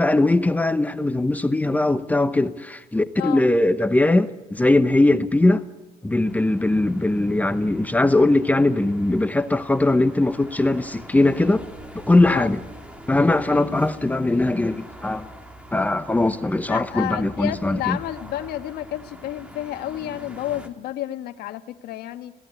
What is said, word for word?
بقى الويكه بقى اللي احنا بنغمسوا بيها بقى وبتاع وكده. لقيت اه. الرباية زي ما هي كبيره، بال بال بال, بال يعني مش عايز اقول لك يعني بال بالحته الخضراء اللي انت المفروض تشيلها بالسكينه كده، بكل حاجه. فاهمه؟ فانا اتقرفت بقى منها جامد. اه. فخلاص ما بقتش اعرف اكل باميه خالص اكياس بعد اللي كده. عمل البامية دي ما كانش فاهم فيها قوي يعني، بوظ البامية منك على فكرة يعني.